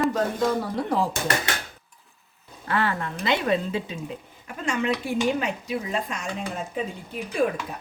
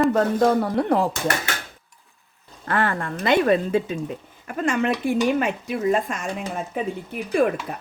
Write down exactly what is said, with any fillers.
വെന്തോന്നൊന്ന് നോക്കുക. ആ നന്നായി വെന്തിട്ടുണ്ട്. അപ്പം നമ്മൾക്ക് ഇനിയും മറ്റുള്ള സാധനങ്ങളൊക്കെ അതിലേക്ക് ഇട്ട് കൊടുക്കാം.